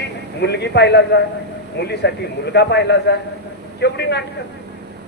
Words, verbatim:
मुलगी पाहिला जा, मुलीसाठी मुलगा पाहिला जा, केवढी नाटकं.